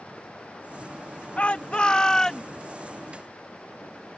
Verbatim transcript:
I'm fun!